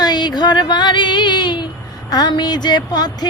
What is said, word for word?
ঘর বাড়ি আমি যে পথে